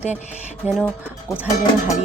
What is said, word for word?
నేను কোথায় যেন হারিয়ে